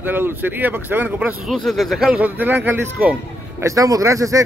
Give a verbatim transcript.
De la dulcería para que se vayan a comprar sus dulces desde Jalisco, Jalisco. Ahí estamos, gracias. Eh.